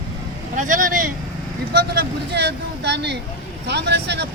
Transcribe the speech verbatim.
ప్రజలని ఇబ్బందులకు గురి చేయొద్దు, దాన్ని సామరస్యంగా